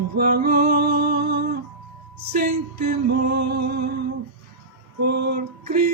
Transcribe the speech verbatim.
valor, sem temor, por Cristo.